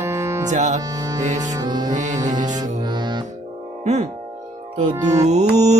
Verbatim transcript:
যাক এসো এসো হুম তো দূর